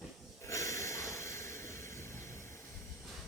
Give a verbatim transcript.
(no speech)